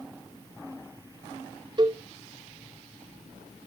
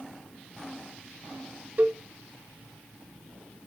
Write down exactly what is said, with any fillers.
(no speech)